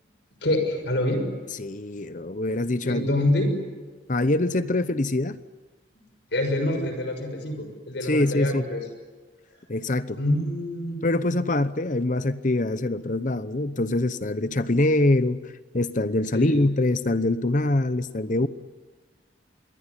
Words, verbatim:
¿Qué? ¿A lo bien? Sí, hubieras dicho ¿En algo. dónde? Ahí en el centro de felicidad. Es del, no- es del ochenta y cinco, es de Sí, noventa y sí, algo, sí, creo. exacto. Pero Mm, pues aparte hay más actividades en otros lados, ¿no? Entonces está el de Chapinero, está el del sí. Salitre, está el del Tunal, está el de... U.